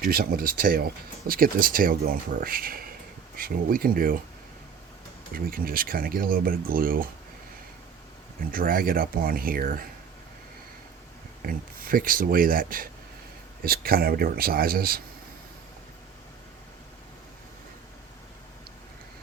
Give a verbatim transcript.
do something with this tail. Let's get this tail going first. So what we can do is we can just kind of get a little bit of glue and drag it up on here and fix the way that is kind of different sizes.